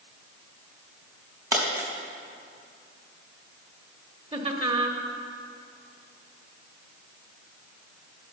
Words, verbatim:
(no speech)